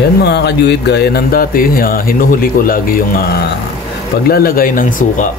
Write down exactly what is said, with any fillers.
Yan mga kajuit, gaya ng dati, uh, hinuhuli ko lagi yung uh, paglalagay ng suka